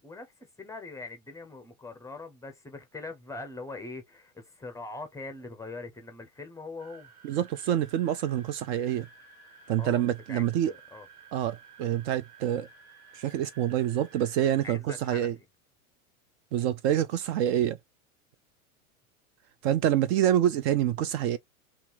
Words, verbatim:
ونفس السيناريو يعني الدنيا م- مكررة، بس باختلاف بقى اللي هو ايه، الصراعات هي اللي اتغيرت، انما الفيلم هو هو. بالظبط، خصوصا ان الفيلم اصلا كان قصه حقيقيه. فانت اه لما بتاعت لما تيجي اه اه بتاعت آه، مش فاكر اسمه والله بالظبط، بس هي يعني كانت عزت قصه حقيقيه. حنفي. بالظبط، فهي كانت قصه حقيقيه. فانت لما تيجي تعمل جزء تاني من قصه حقيقيه،